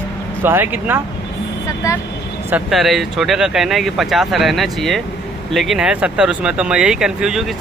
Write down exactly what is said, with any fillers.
तो है कितना? सत्तर। सत्तर है। छोटे का कहना है कि पचास रहना चाहिए, लेकिन है सत्तर। उसमें तो मैं यही कंफ्यूज हूँ कि